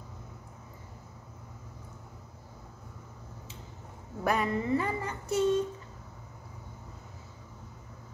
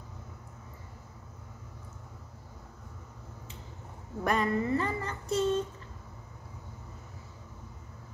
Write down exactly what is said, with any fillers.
banana cake.